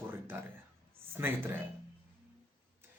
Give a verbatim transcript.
ಕೋರಿದ್ದಾರೆ. ಸ್ನೇಹಿತರೆ,